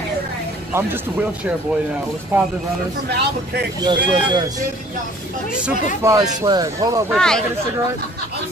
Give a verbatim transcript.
I'm just a wheelchair boy now. What's poppin', runners? From Albuquerque. Yes, yes, yes. Superfly swag. Hold on, wait, can I get a cigarette?